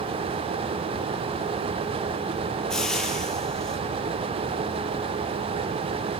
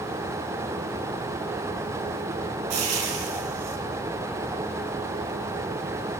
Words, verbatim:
(no speech)